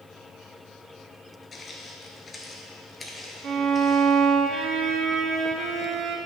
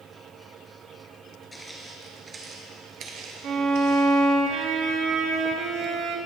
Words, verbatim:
(no speech)